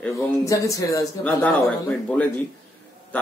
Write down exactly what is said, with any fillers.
এবং যাকে ছেড়ে দাও না, দাঁড়াও এক মিনিট বলে দিই।